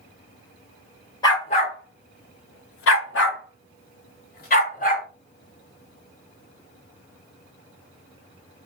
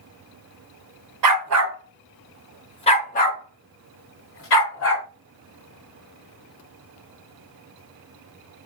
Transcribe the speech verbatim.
(no speech)